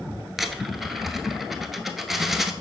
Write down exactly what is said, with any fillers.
(no speech)